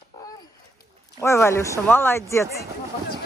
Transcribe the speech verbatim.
Ой, Валюша, молодец.